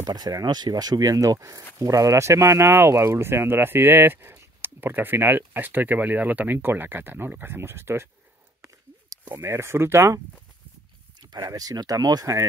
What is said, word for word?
parcela, ¿no? Si va subiendo un grado a la semana o va evolucionando la acidez, porque al final esto hay que validarlo también con la cata, ¿no? Lo que hacemos esto es comer fruta para ver si notamos eh,